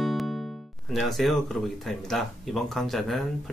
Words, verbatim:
안녕하세요, 그루브기타입니다. 이번 강좌는